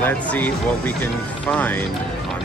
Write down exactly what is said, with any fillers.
Let's see what we can find on